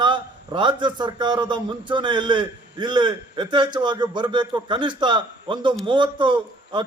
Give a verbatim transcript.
ರಾಜ್ಯ ಸರ್ಕಾರದ ಮುಂಚೂಣಿಯಲ್ಲಿ ಇಲ್ಲಿ ಯಥೇಚ್ಛವಾಗಿ ಬರಬೇಕು. ಕನಿಷ್ಠ ಒಂದು ಮೂವತ್ತು